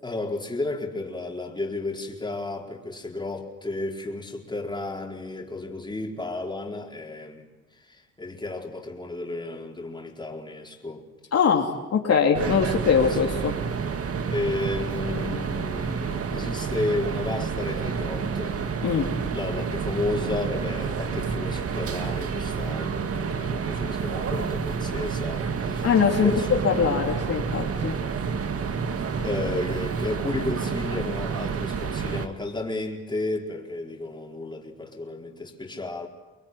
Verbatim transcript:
Allora, considera che per la, la biodiversità, per queste grotte, fiumi sotterranei e cose così, Palawan è, è dichiarato patrimonio delle- dell'umanità UNESCO. Ah, ok, non lo sapevo Sì. questo. Ehm, esiste una vasta rete di grotte. Mm. La, la più famosa, vabbè, a parte il fiume sotterraneo che sta in un posto che si chiama Grotta Preziesa, Ah, ne ho sentito verso parlare, sì, infatti. Eh, alcuni consigliano, altri sconsigliano caldamente perché dicono nulla di particolarmente speciale.